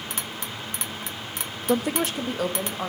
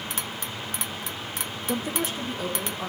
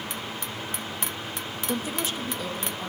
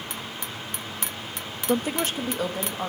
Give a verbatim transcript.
Something which can be opened on